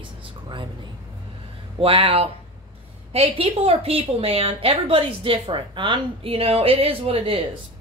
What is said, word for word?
Jesus criminy. Wow. Hey, people are people, man. Everybody's different. I'm, you know, it is what it is.